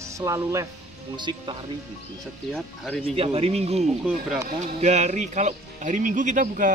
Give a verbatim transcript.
selalu live musik tari gitu. Setiap hari Minggu. Setiap hari Minggu. Pukul berapa? Dari kalau hari Minggu kita buka